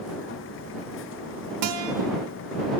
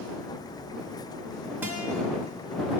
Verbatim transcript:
(no speech)